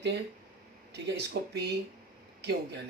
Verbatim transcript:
हैं, ठीक है। इसको पी क्यों कह लें।